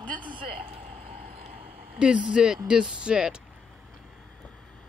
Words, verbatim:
This is it. This is it. This is it.